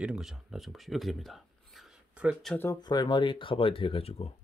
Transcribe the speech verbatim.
이런 거죠. 나중에 보시면 이렇게 됩니다. 프랙처드 프라이머리 카바이드 해가지고